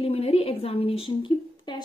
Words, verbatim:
preliminary examination की